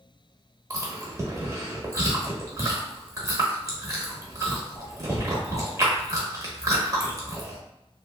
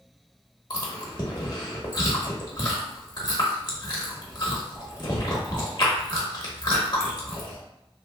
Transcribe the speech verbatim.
(no speech)